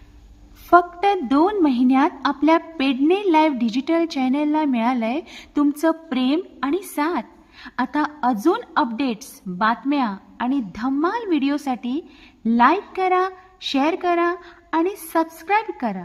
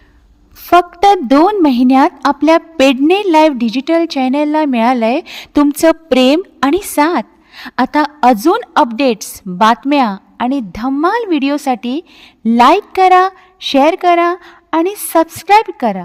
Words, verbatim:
फक्त दोन महिन्यात आपल्या पेडणे लाईव्ह डिजिटल चॅनलला मिळालंय तुमचं प्रेम आणि साथ. आता अजून अपडेट्स, बातम्या आणि धम्माल व्हिडिओसाठी लाईक करा, शेअर करा आणि सबस्क्राईब करा.